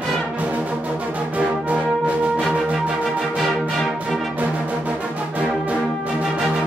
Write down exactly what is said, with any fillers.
(no speech)